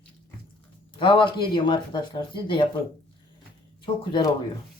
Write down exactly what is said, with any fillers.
Kahvaltı ediyorum arkadaşlar. Siz de yapın. Çok güzel oluyor.